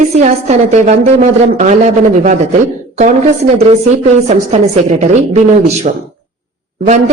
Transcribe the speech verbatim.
C ആസ്ഥാനത്തെ Vande Mataram ആലാപന വിവാദത്തിൽ കോൺഗ്രസിനെതിരെ CPI സംസ്ഥാന secretary Binoy Viswam.